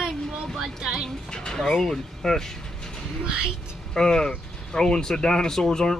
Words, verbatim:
Robot dinosaurs. Owen, hush. What? Uh, Owen said dinosaurs aren't